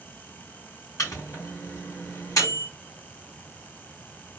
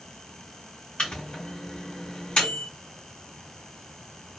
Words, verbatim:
(no speech)